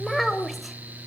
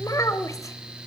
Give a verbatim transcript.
Mouse.